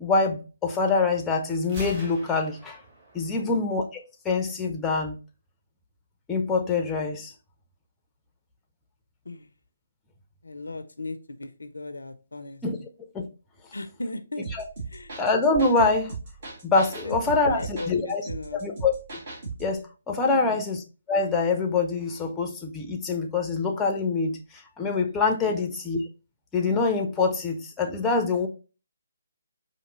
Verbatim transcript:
Why ofada rice that is made locally is even more expensive than imported rice. A lot need to be figured out, honestly. I don't know why, but ofada rice is the rice Everything of everybody. Yes, ofada rice is rice that everybody is supposed to be eating because it's locally made. I mean, we planted it here. They did not import it. And that's the